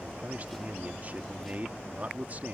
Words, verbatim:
Punish the Indians should be made, notwithstanding